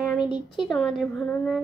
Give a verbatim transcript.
আমি দিচ্ছি তোমাদের ভালো না